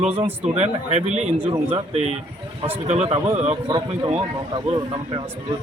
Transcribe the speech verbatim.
ষোলোজন student heavily injury হंजा ते hospital दाबो खरकनि दङ दाबो तामफ्राय हस्पिटाल